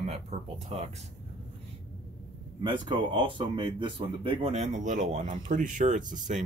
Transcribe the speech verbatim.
on that purple tux. Mezco also made this one, the big one and the little one. I'm pretty sure it's the same